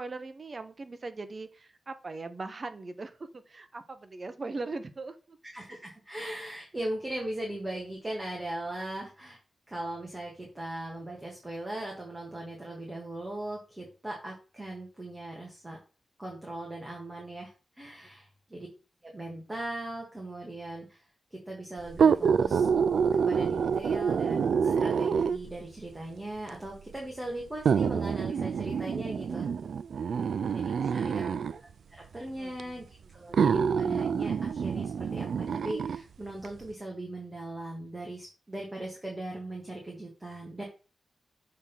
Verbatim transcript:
Spoiler ini ya mungkin bisa jadi, apa ya, bahan gitu. Apa pentingnya spoiler itu? Ya mungkin yang bisa dibagikan adalah, kalau misalnya kita membaca spoiler atau menontonnya terlebih dahulu, kita akan punya rasa kontrol dan aman ya. Jadi siap mental, kemudian kita bisa lebih fokus kepada detail dan strategi dari ceritanya, atau kita bisa lebih puas nih menganalisa ceritanya gitu. Jadi bisa dengan karakternya gitu, jadi bukan hanya akhirnya seperti apa, tapi menonton tuh bisa lebih mendalam dari s daripada sekedar mencari kejutan dan